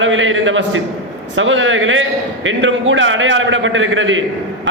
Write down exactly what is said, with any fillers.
அளவிலே இருந்த மஸ்ஜித் சகோதரர்களே என்றும் கூட அடையாளமிடப்பட்டிருக்கிறது.